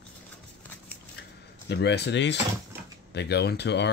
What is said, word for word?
The rest of these, they go into our